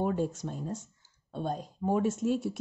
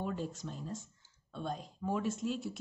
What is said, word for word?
mod x minus Y. Mode इसलिए क्योंकि